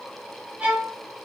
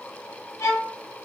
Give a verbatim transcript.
(no speech)